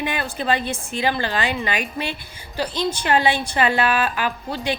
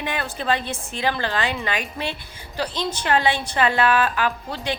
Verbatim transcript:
है, उसके बाद ये सीरम लगाएं नाइट में, तो इंशाल्लाह इंशाल्लाह आप खुद देखें